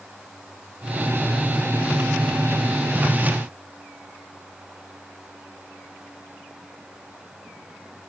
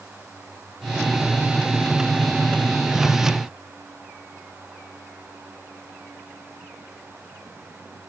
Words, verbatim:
(no speech)